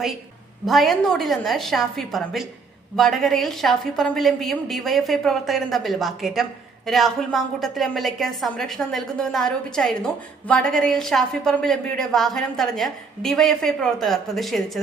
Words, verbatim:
ഭയന്നോടില്ലെന്ന് ഷാഫി പറമ്പിൽ. വടകരയിൽ ഷാഫി പറമ്പിൽ എം പിയും ഡിവൈഎഫ്ഐ പ്രവർത്തകരും തമ്മിൽ വാക്കേറ്റം. രാഹുൽ മാങ്കൂട്ടത്തിൽ എം എൽ എക്ക് സംരക്ഷണം നൽകുന്നുവെന്ന് ആരോപിച്ചായിരുന്നു വടകരയിൽ ഷാഫി പറമ്പിൽ എം പിയുടെ വാഹനം തടഞ്ഞ് ഡിവൈഎഫ്ഐ പ്രവർത്തകർ പ്രതിഷേധിച്ചത്.